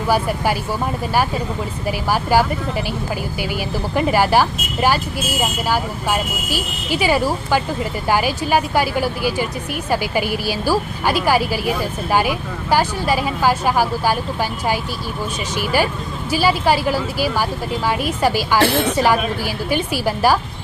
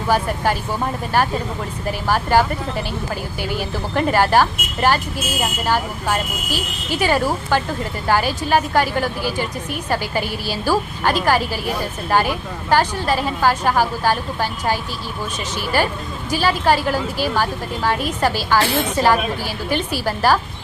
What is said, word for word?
ಸರ್ಕಾರಿ ಗೋಮಾಳವನ್ನು ತೆರವುಗೊಳಿಸಿದರೆ ಮಾತ್ರ ಪ್ರತಿಭಟನೆ ಹಿಂಪಡೆಯುತ್ತೇವೆ ಎಂದು ಮುಖಂಡರಾದ ರಾಜಗಿರಿ, ರಂಗನಾಥ್, ಓಂಕಾರಮೂರ್ತಿ ಇತರರು ಪಟ್ಟು ಹಿಡಿದಿದ್ದಾರೆ. ಜಿಲ್ಲಾಧಿಕಾರಿಗಳೊಂದಿಗೆ ಚರ್ಚಿಸಿ ಸಭೆ ಕರೆಯಿರಿ ಎಂದು ಅಧಿಕಾರಿಗಳಿಗೆ ತಿಳಿಸಿದ್ದಾರೆ. ತಹಶೀಲ್ದಾರ್ ರೆಹನ್ ಪಾಷಾ ಹಾಗೂ ತಾಲೂಕು ಪಂಚಾಯಿತಿ ಇಒ ಶಶಿಧರ್ ಜಿಲ್ಲಾಧಿಕಾರಿಗಳೊಂದಿಗೆ ಮಾತುಕತೆ ಮಾಡಿ ಸಭೆ ಆಯೋಜಿಸಲಾಗುವುದು ಎಂದು ತಿಳಿಸಿ ಬಂದ